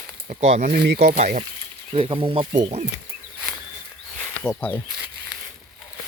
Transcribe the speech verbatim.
แต่ก่อนมันไม่มีกอไผ่ครับเลยขมุงมาปลูกมันกอไผ่